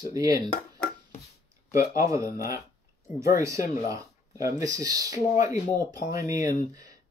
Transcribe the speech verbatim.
at the end. But other than that, very similar. Um, this is slightly more piney and